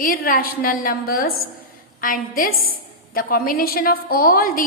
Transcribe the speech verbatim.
irrational numbers, and this, the combination of all these